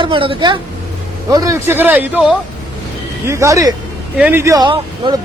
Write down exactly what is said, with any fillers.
ಮಾಡೋದಕ್ಕೆ ನೋಡ್ರಿ ವೀಕ್ಷಕರೇ, ಇದು ಈ ಗಾಡಿ ಏನಿದೆಯೋ ನೋಡಿ.